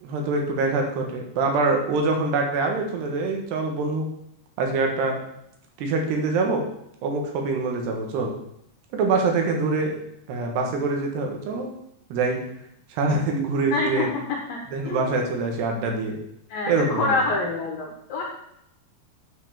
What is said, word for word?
হয়তো একটু ব্যাঘাত ঘটে, বা আবার ও যখন ডাক দেয় আগে চলে যায়, এই চল বন্ধু আজকে একটা টি শার্ট কিনতে যাবো, অমুক শপিং মলে যাবো, চল একটু বাসা থেকে দূরে বাসে করে যেতে হবে, চলো যাই, সারাদিন ঘুরে ফিরে দেন বাসায় চলে আসি আড্ডা দিয়ে, এরকম।